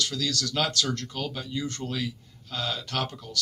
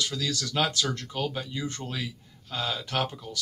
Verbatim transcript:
for these is not surgical, but usually uh, topical.